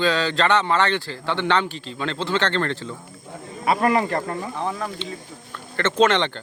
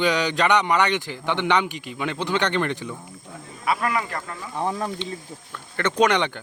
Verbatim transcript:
যারা মারা গেছে তাদের নাম কি কি, মানে প্রথমে কাকে মেরেছিল? আপনার নাম কি? আপনার নাম? আমার নাম দিলীপ। এটা কোন এলাকা?